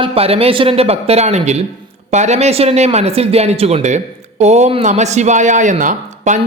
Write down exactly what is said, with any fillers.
പരമേശ്വരന്റെ ഭക്തരാണെങ്കിൽ പരമേശ്വരനെ മനസ്സിൽ ധ്യാനിച്ചുകൊണ്ട് ഓം നമഃശിവായ എന്ന